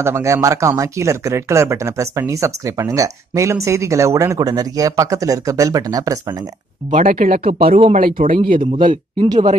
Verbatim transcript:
அதவங்க மறக்காம கீழ இருக்க ரெட் கலர் பட்டனை பிரஸ் பண்ணி சப்ஸ்கிரைப் பண்ணுங்க. மேலும் செய்திகளை உடனுக்குடன் அறிய பக்கத்துல இருக்க பெல் பட்டனை பிரஸ் பண்ணுங்க. வடகிழக்கு பருவமழை தொடங்கியது முதல் இன்று வரை